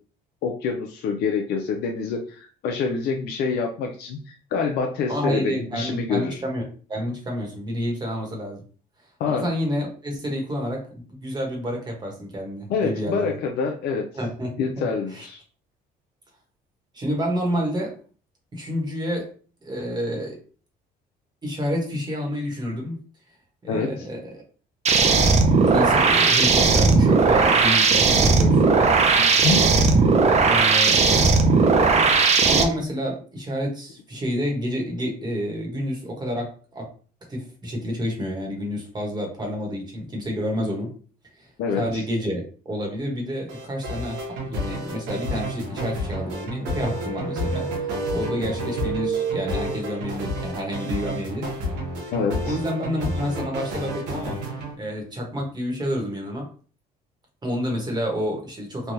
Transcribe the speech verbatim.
okyanusu gerekirse denizi aşabilecek bir şey yapmak için galiba Ama testere hayır değil, benim işimi kendin, kendin görür. çıkamıyorsun. Kendin çıkamıyorsun. Biri gelip seni alması lazım. Ama sen Ha, yine testereyi kullanarak güzel bir baraka yaparsın kendine bir evet, yerlerde. barakada evet yeterlidir. Şimdi ben normalde üçüncüye e, işaret fişeği almayı düşünürdüm. E, Evet. Klasik helikopter uçağı veya helikopter uçağı. E, Ama mesela işaret fişeği de gece ge- e, gündüz o kadar ak- aktif bir şekilde çalışmıyor. Yani gündüz fazla parlamadığı için kimse görmez onu. Sadece Evet. gece olabilir. Bir de kaç tane yani mesela bir tane şey işaret fişeği aldım. Benim bir hakkım var mesela. O da gerçekleşmeyebilir. Yani herkes görmeyebilir. Yani herhangi biri görmeyebilir. O Evet. yüzden ben de muhtemelen sana başta bahsettim ama e, çakmak gibi bir şey alırdım yanıma. Onda mesela o işte çok